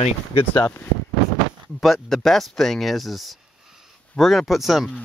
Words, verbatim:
Good stuff. But the best thing is, is we're gonna put some